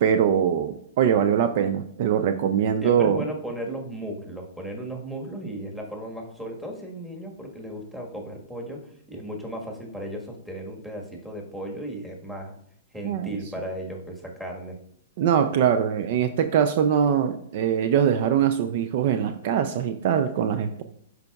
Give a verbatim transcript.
pero oye, valió la pena, te lo Siempre es bueno recomiendo. poner los muslos, poner unos muslos y es la forma más, sobre todo si hay niños porque les gusta comer pollo y es mucho más fácil para ellos sostener un pedacito de pollo y es más Ah, gentil sí. para ellos esa carne. No, claro, en en este caso no, eh, ellos dejaron a sus hijos en las casas y tal, con las esposas.